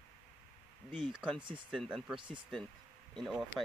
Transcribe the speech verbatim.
be consistent and persistent in our fight.